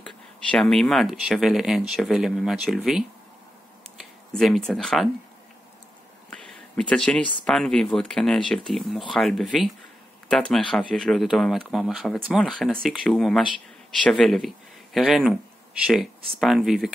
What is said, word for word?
שהמימד שווה ל-n שווה למימד של v. זה מצד אחד. מצד שני, ספן v ועוד קנה של t מוכל ב-v. תת מרחב יש לו את אותו מימד כמו המרחב עצמו, לכן נסיק שהוא ממש שווה ל-v. הראינו שספן v